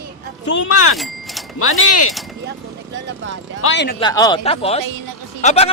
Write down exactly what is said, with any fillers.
Suman! Mani! Hindi ako, naglalabada. Ay, nagla... Oh, tapos? Abangan